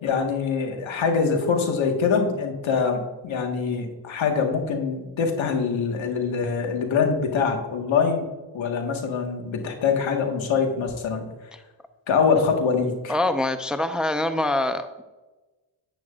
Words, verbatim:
يعني حاجة زي فرصة زي كده، انت يعني حاجة ممكن تفتح ال- ال- البراند بتاعك اونلاين، ولا مثلا بتحتاج حاجة اون سايت مثلا كأول خطوة ليك؟ اه، ما هي بصراحة يعني انا ما